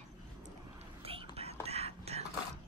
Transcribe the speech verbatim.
Tem batata.